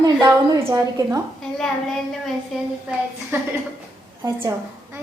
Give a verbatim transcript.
ഉണ്ടാവുമെന്ന് വിചാരിക്കുന്നു. അല്ല, അവിടെ മെസ്സേജ് അയച്ചോ?